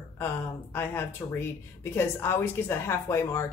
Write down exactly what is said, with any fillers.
um, I have to read, because I always get to that halfway mark